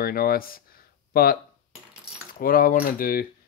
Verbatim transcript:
very nice. But what I want to do